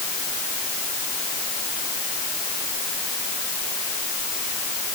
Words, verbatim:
(no speech)